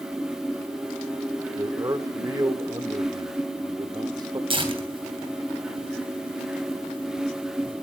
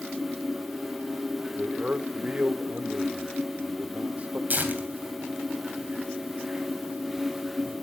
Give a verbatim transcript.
The earth reeled under him.